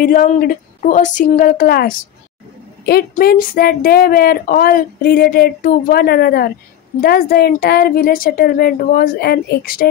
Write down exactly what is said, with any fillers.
belonged to a single class. It means that they were all related to one another. Thus, the entire village settlement was an extended